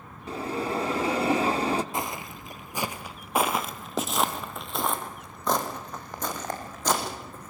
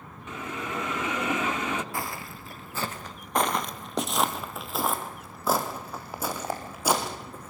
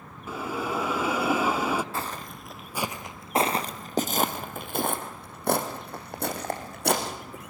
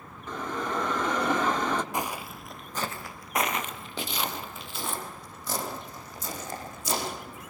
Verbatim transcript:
(no speech)